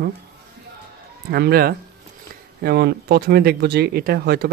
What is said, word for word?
আমরা যেমন প্রথমে দেখব যে এটা হয়তো